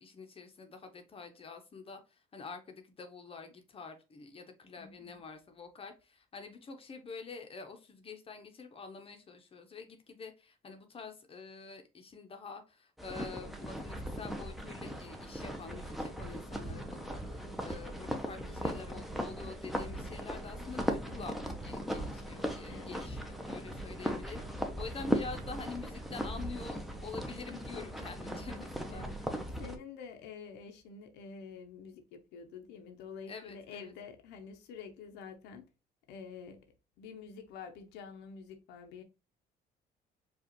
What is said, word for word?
işin içerisine daha detaycı aslında hani arkadaki davullar, gitar ya da klavye ne varsa vokal hani birçok şey böyle e, o süzgeçten geçirip anlamaya çalışıyoruz ve gitgide hani bu tarz e, işin daha e, matematiksel boyutuyla i- iş yapan, müzik yapan insanların e, burada farklı şeyler ol- oluyor dediğimiz şeyler de aslında çocukla ge- gel- e, gelişiyor. Öyle söyleyebiliriz. O yüzden biraz da hani müzikten anlıyor olabilirim diyorum kendimce mesela. Senin de e, eşin e, müzik yapıyordu değil mi? Dolayısıyla Evet, evet. evde hani sürekli zaten e, bir müzik var, bir canlı müzik var, bir